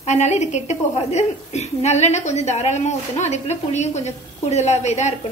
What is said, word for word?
அதனால இது கெட்டு போகாது. நல்லெண்ணெய் கொஞ்சம் தாராளமா ஊத்தணும். அதே போல புளியும் கொஞ்சம் கூடுதலாவே தான் இருக்கணும்.